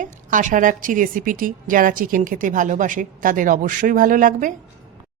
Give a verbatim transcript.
আশা রাখছি রেসিপিটি যারা চিকেন খেতে ভালোবাসে তাদের অবশ্যই ভালো লাগবে।